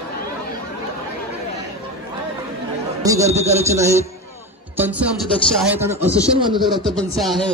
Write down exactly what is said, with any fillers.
गर्दी करायची नाहीत. पंच आमचे दक्ष आहेत आणि असोसिएशन मध्ये डॉक्टर पंच आहे.